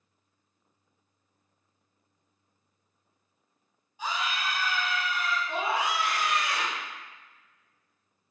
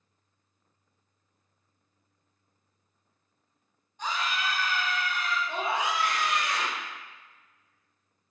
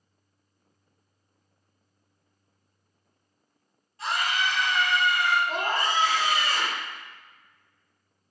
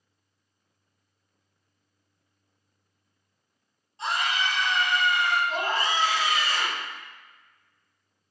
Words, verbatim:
(no speech)